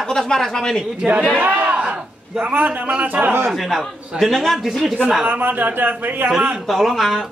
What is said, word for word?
Kota Semarang selama ini? Tidak ada. Aman, aman aja. Jenengan di sini dikenal. Selama ada F P I aman. Jadi tolong